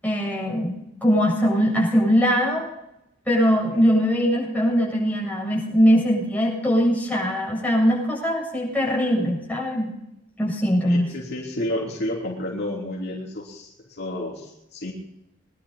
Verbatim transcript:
eh, como hacia un, hacia un lado, pero yo me veía en el espejo y no tenía nada, me, me sentía de todo hinchada, o sea, unas cosas así terribles, ¿sabes? Los Sí, síntomas. sí, sí, sí lo, sí lo comprendo muy bien, esos, esos, sí.